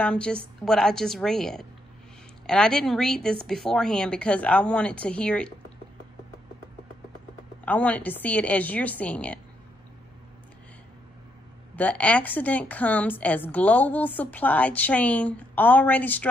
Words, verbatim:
I'm just what I just read. And I didn't read this beforehand because I wanted to hear it. I wanted to see it as you're seeing it. The accident comes as global supply chain already struck.